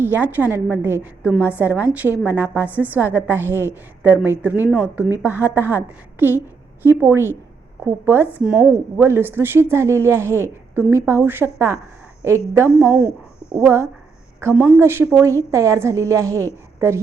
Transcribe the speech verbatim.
या चॅनलमध्ये तुम्हा सर्वांचे मनापासून स्वागत आहे। तर मैत्रिणींनो, तुम्ही पाहत आहात की ही पोळी खूपच मऊ व लुसलुशीत झालेली आहे। तुम्ही पाहू शकता एकदम मऊ व खमंग अशी पोळी तयार झालेली आहे। तर